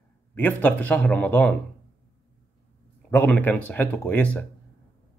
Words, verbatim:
بيفطر في شهر رمضان رغم ان كانت صحته كويسة،